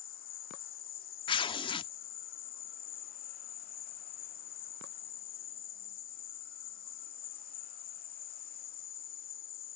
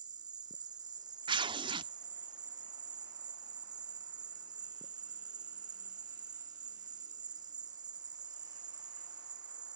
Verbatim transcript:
(no speech)